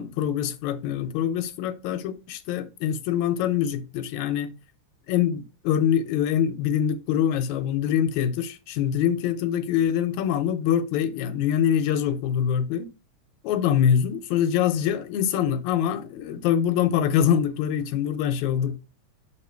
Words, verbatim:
Progresif rock dinlerim. Progresif rock daha çok işte enstrümantal müziktir. Yani en örne en bilindik grubu mesela bunun Dream Theater. Şimdi Dream Theater'daki üyelerin tamamı Berkeley, yani dünyanın en iyi caz okuludur Berkeley. Oradan mezun. Sonra cazcı insanlar ama e, tabii buradan para kazandıkları için buradan şey oldu.